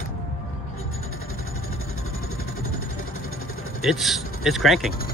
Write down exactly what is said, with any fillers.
It's it's cranking.